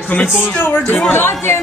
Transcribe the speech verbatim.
It's still recording.